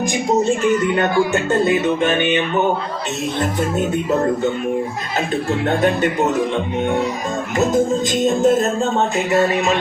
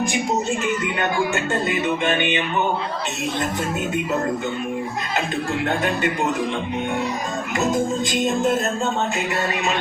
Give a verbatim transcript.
చిపోలికేది నాకు తట్టలేదు గాని అమ్మో ఈ లవ్వనేది బలుగమ్ము అంటుకున్నదంటే పోదు నమ్ము ముందు నుంచి అందరన్న మాటే గాని